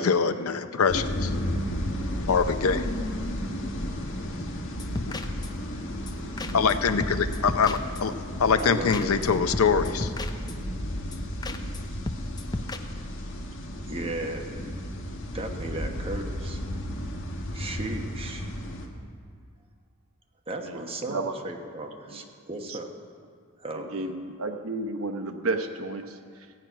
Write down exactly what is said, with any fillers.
feel it in their impressions. More of a game. I like them because they, I, I, I like them kings, they told stories. Yeah, definitely that Curtis. Sheesh. That's my son's favorite artist. What's up? I gave, I gave you one of the best joints.